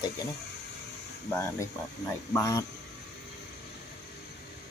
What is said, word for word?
តិចនេះបាទនេះបាទផ្នែកបាត